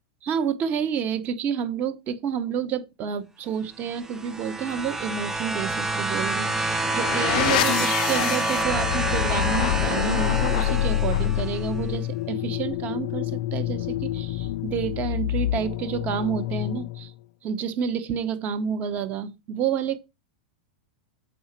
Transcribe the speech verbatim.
हाँ, वो तो है ही है, क्योंकि हम लोग देखो, हम लोग जब अ, सोचते हैं कुछ भी बोलते हैं, हम लोग इमोशनल बेसिस पे बोल रहे हैं। जो एआई है वो उसके अंदर तो जो आपने प्रोग्रामिंग डाली होगी वो उसी के अकॉर्डिंग करेगा। वो जैसे एफिशिएंट काम कर सकता है, जैसे कि डेटा एंट्री टाइप के जो काम होते हैं ना, जिसमें लिखने का काम होगा ज्यादा, वो वाले